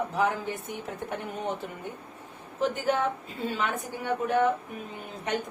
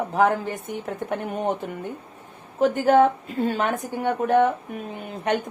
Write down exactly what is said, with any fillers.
భారం వేసి ప్రతి పని మూవ్ అవుతుంది. కొద్దిగా మానసికంగా కూడా హెల్త్